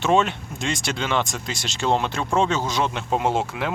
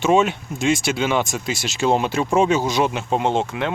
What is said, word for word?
Троль, двісті дванадцять тисяч кілометрів пробігу, жодних помилок немає.